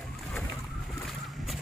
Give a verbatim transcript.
(no speech)